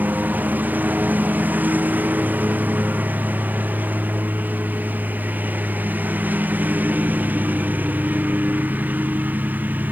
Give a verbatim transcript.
(no speech)